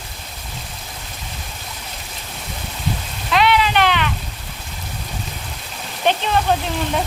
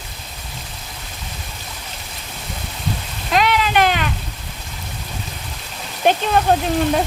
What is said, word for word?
తెక్కి కొంచెం ముందు